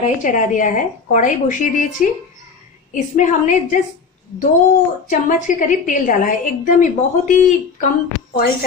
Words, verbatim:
कढ़ाई चढ़ा दिया है, कढ़ाई बसिए दिएছি। इसमें हमने जस्ट दो चम्मच के करीब तेल डाला है, एकदम ही बहुत ही कम ऑयल